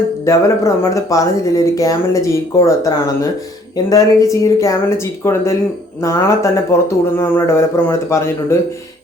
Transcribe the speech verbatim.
Developer നമ്മുടെ അടുത്ത് പറഞ്ഞിട്ടില്ല ഒരു ക്യാമലിൻ്റെ ചീറ്റ് കോഡ് എത്ര ആണെന്ന്. എന്തായാലും ഈ ഒരു ക്യാമലിൻ്റെ ചീറ്റ് കോഡ് എന്തായാലും നാളെ തന്നെ പുറത്തു വിടുന്നത് നമ്മുടെ ഡെവലപ്പർ നമ്മുടെ അടുത്ത് പറഞ്ഞിട്ടുണ്ട്.